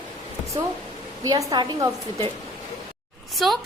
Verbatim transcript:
So we are starting off with it. So